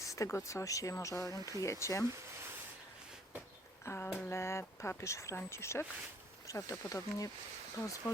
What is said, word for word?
z tego, co się może orientujecie, ale papież Franciszek prawdopodobnie pozwoli